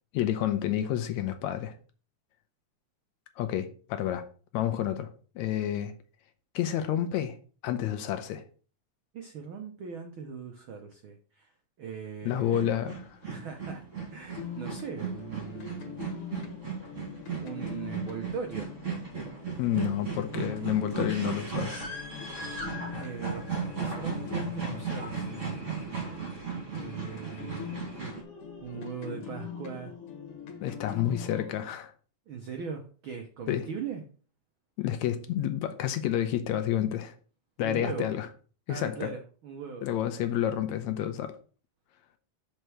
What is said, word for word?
Y el hijo no tiene hijos, así que no es padre. Ok, para, para. Vamos con otro. Eh, ¿qué se rompe antes de usarse? ¿Qué se rompe antes de usarse? La Eh, bola. no sé, un, un envoltorio. No, porque el envoltorio no lo usas. Eh, ¿qué se rompe antes de usarse? Eh, un huevo de Pascua. Estás muy cerca. ¿En serio? ¿Qué es Sí. comestible? Es que ba- casi que lo dijiste, básicamente. Le Un agregaste algo. huevo. Ah, Exacto. claro, un huevo. Pero vos siempre lo rompes antes de usarlo.